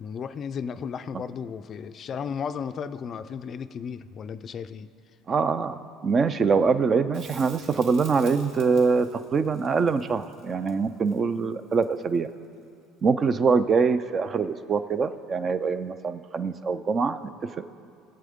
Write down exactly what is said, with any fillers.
نروح ننزل ناكل لحمه برضو في الشارع، ومعظم المطاعم بيكونوا قافلين في العيد الكبير، ولا انت شايف ايه؟ اه اه ماشي، لو قبل العيد ماشي، احنا لسه فاضل لنا على العيد آه، تقريبا اقل من شهر، يعني ممكن نقول ثلاث اسابيع. ممكن الاسبوع الجاي في اخر الاسبوع كده، يعني هيبقى يوم مثلا الخميس او الجمعه، نتفق